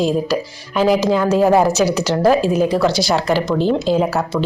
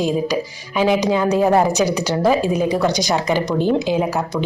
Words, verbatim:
ചെയ്തിട്ട് അതിനായിട്ട് ഞാൻ എന്ത് ചെയ്യുക അത് അരച്ചെടുത്തിട്ടുണ്ട്. ഇതിലേക്ക് കുറച്ച് ശർക്കരപ്പൊടിയും ഏലക്കാപ്പൊടിയും